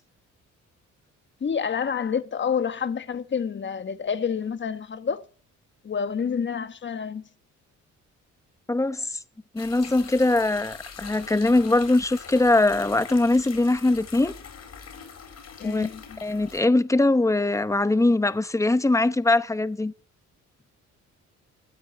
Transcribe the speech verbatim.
في العاب على النت، اه ولو حابه احنا ممكن نتقابل مثلا النهارده و- وننزل نلعب شويه انا وانتي. خلاص ننظم كده. هكلمك برضو نشوف كده وقت مناسب لينا احنا الاتنين، مم. ونتقابل كده و- وعلميني بقى، بس بيهاتي معاكي بقى الحاجات دي.